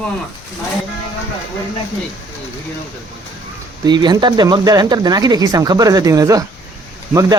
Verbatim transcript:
તો એ હંતાર દે મગદાળ હંતાર દે નાખી દે ખિસ્સામાં ખબર જ હતી મને તો મગદાળ